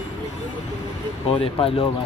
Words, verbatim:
Pobres palomas.